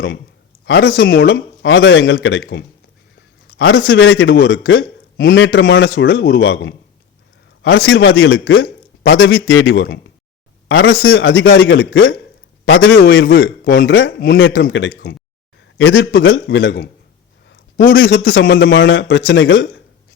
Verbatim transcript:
வரும். அரசு மூலம் ஆதாயங்கள் கிடைக்கும். அரசு வேலை தேடுவோருக்கு முன்னேற்றமான சூழல் உருவாகும். அரசியல்வாதிகளுக்கு பதவி தேடி வரும். அரசு அதிகாரிகளுக்கு பதவி உயர்வு போன்ற முன்னேற்றம் கிடைக்கும். எதிர்ப்புகள் விலகும். பூர்வீக சொத்து சம்பந்தமான பிரச்சனைகள்